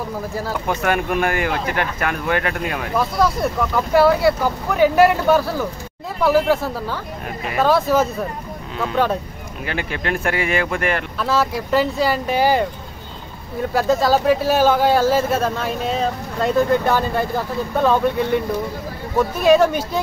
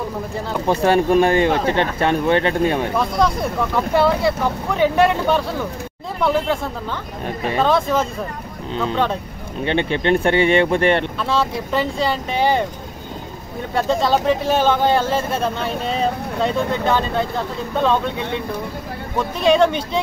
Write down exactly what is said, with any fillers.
వస్తుందనుకున్నది వచ్చేటట్టు ఛాన్స్ పోయేటట్టుంది కదా మరి. కప్పు ఎవరికి కప్పు రెండే రెండు పర్సన్లు పల్లవి ప్రశాంత్ అన్న, తర్వాత శివాజీ సార్ కప్పు రావడానికి. ఎందుకంటే కెప్టెన్సీ సరిగా చేయకపోతే అన్న, కెప్టెన్సీ అంటే వీళ్ళు పెద్ద సెలబ్రిటీలు లాగా వెళ్ళలేదు కదన్న. ఆయన రైతు బిడ్డ, నేను రైతు కష్టం చెప్తే లోపలికి వెళ్ళిండు. కొద్దిగా ఏదో మిస్టేక్